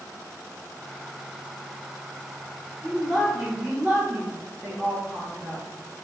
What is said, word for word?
"You lovely, we love you," they all called out.